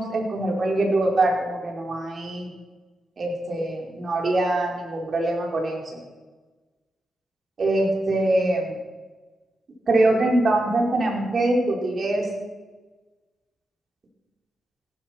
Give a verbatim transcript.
escoger cualquier lugar, como que no hay, este, no habría ningún problema con eso. Este, creo que entonces tenemos que discutir es